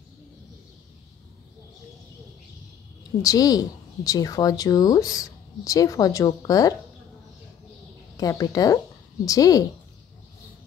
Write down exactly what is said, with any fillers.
J. J for juice. J for joker. Capital J.